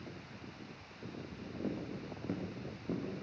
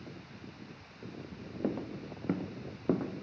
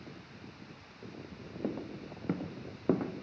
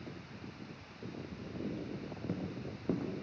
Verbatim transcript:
(no speech)